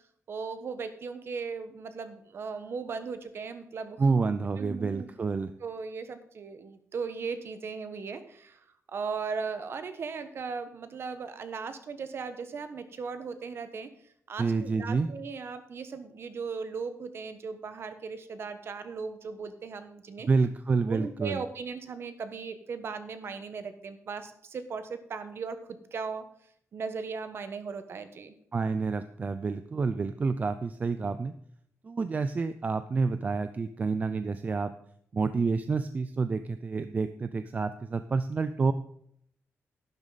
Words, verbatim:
ओ वो व्यक्तियों के मतलब अ, मुँह बंद हो चुके हैं मतलब मुँह बंद हो गए, बिल्कुल। तो ये सब ची तो ये चीज़ें हुई हैं। और और एक है क मतलब लास्ट में जैसे आप जैसे आप मैच्योर्ड होते रहते हैं, आज जी, जी, जी। लास्ट में आप ये सब ये जो लोग होते हैं, जो बाहर के रिश्तेदार चार लोग जो बोलते हैं हम जिन्हें, बिल्कुल, उनके बिल्कुल। ओपिनियंस हमें कभी फिर बाद में मायने नहीं रखते। बस सिर्फ़ और सिर्फ़ फैमिली और खुद का नज़रिया मायने और होता है। जी। मायने रखता है। बिल्कुल, बिल्कुल, काफ़ी सही कहा आपने। तो जैसे आपने बताया कि कहीं न कहीं जैसे आप मोटिवेशनल स्पीच तो देखे थे देखते थे एक साथ के साथ पर्सनल टॉक